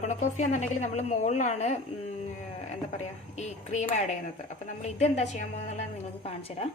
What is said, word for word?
Dalgona coffee എന്നുണ്ടെങ്കിൽ നമ്മൾ മുകളിലാണ് എന്താ പറയുക ഈ ക്രീം ആഡ് ചെയ്യുന്നത്. അപ്പോൾ നമ്മൾ ഇതെന്താ ചെയ്യാൻ പോകുന്നതെന്നുള്ളത് നിങ്ങൾക്ക് കാണിച്ചു തരാം.